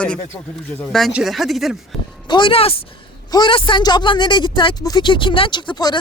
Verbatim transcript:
Evet, çok kötü bir ceza. Bence de. Hadi gidelim. Poyraz. Poyraz sence ablan nereye gitti? Bu fikir kimden çıktı Poyraz?